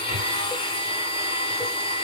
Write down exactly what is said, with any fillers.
(no speech)